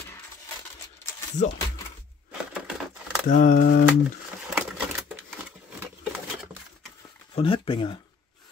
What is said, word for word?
So. Dann von Headbanger.